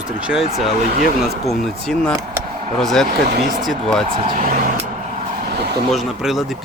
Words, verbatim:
Зустрічається, але є в нас повноцінна розетка двісті двадцять. Тобто можна прилади